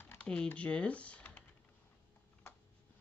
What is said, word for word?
pages